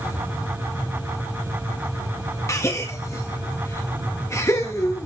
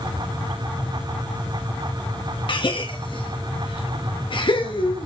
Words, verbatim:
(no speech)